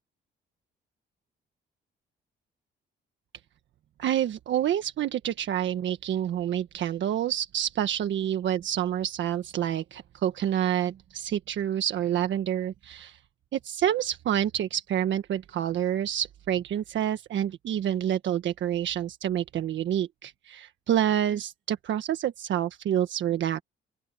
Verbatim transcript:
I've always wanted to try making homemade candles, especially with summer scents like coconut, citrus, or lavender. It seems fun to experiment with colors, fragrances, and even little decorations to make them unique. Plus, the process itself feels relaxed.